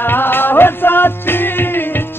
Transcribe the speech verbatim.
साची